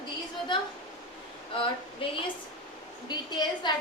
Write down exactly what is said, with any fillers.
These were the uh, various details that